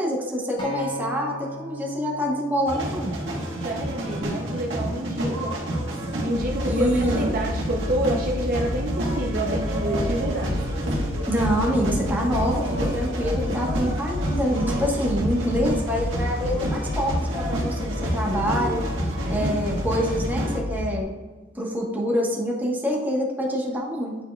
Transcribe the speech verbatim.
que se você começar, daqui a um dia você já tá desembolando tudo. Um dia que eu vi a mesma idade que eu tô, eu achei que já era bem possível, né? Não, amiga, você tá nova, fica tranquilo, tá com ainda. Tipo assim, o inglês vai abrir mais portas para você no seu trabalho, é, coisas, né, que você quer pro futuro, assim, eu tenho certeza que vai te ajudar muito.